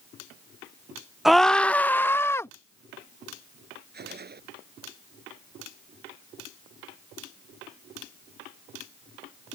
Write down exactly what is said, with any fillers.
Ah!